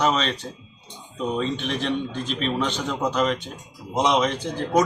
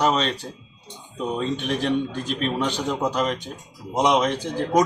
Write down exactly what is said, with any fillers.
কথা হয়েছে, তো ইন্টেলিজেন্ট ডিজিপি ওনার সাথেও কথা হয়েছে, বলা হয়েছে যে